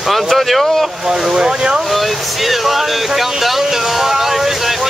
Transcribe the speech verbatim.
Antonio Antonio euh, Ici devant le countdown, devant le